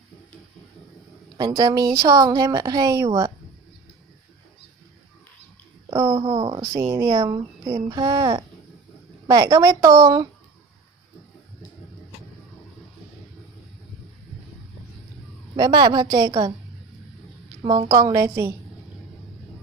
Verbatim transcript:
มันจะมีช่องให้มาให้อยู่อะโอ้โหสี่เหลี่ยมผืนผ้าแปะก็ไม่ตรงบ๊ายบายพ่อเจก่อนมองกล้องเลยสิ